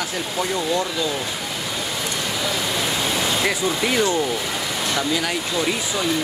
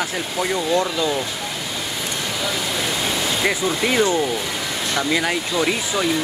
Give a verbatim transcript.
El pollo gordo, que surtido, también hay chorizo y